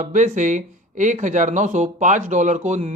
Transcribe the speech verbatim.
नब्बे से एक हजार नौ सौ पाँच डॉलर को